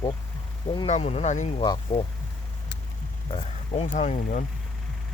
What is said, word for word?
같고 뽕나무는 아닌 것 같고 뽕상이는